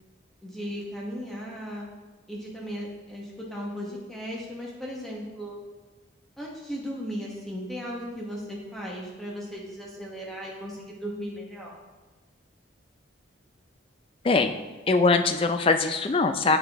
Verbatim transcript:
de caminhar e de também, eh, escutar um podcast, mas, por exemplo, antes de dormir, assim, tem algo que você faz para você desacelerar e conseguir dormir melhor? Tem. Eu antes eu não fazia isso não, sabe.